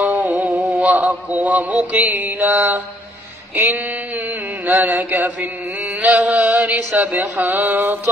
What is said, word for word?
وأقوم قيلا إن لك في النهار سبحا